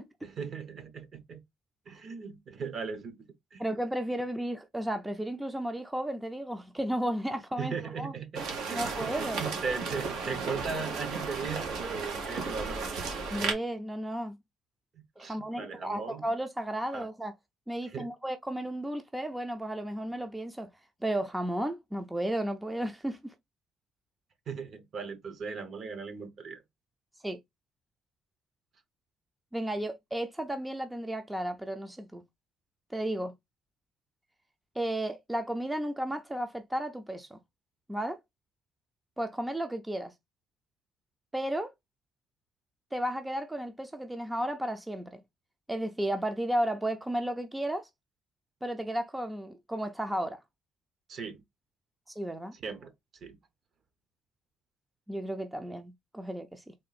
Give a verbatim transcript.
Vale, sí, Creo que prefiero vivir, o sea, prefiero incluso morir joven, te digo, que no volver a comer jamón. No puedo. Te, te, te cortan años de vida, pero sigues probando. Hombre, no, no. El jamón es, Vale, ha jamón. tocado lo sagrado. O Ah, sea, me dicen, no puedes comer un dulce, bueno, pues a lo mejor me lo pienso. Pero jamón, no puedo, no puedo. vale, entonces el jamón le gana la inmortalidad. Sí. Venga, yo, esta también la tendría clara, pero no sé tú. Te digo, eh, la comida nunca más te va a afectar a tu peso, ¿vale? Puedes comer lo que quieras, pero te vas a quedar con el peso que tienes ahora para siempre. Es decir, a partir de ahora puedes comer lo que quieras, pero te quedas con como estás ahora. Sí, Sí, ¿verdad? siempre, sí. Yo creo que también cogería que sí.